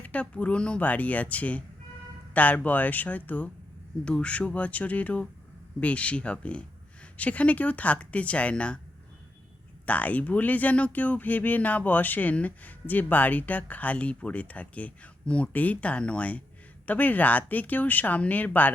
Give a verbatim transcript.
একটা পুরনো বাড়ি আছে, তার বয়স হয়তো দুশো বছরেরও বেশি হবে। সেখানে কেউ থাকতে চায় না, তাই বলে যেন কেউ ভেবে না বসেন যে বাড়িটা খালি পড়ে থাকে, মোটেই তা নয়। তবে রাতে কেউ সামনের বাড়ি